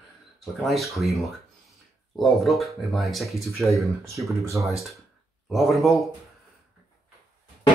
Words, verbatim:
It's like a nice cream look. Lathered up in my executive shaving super duper sized lavering bowl.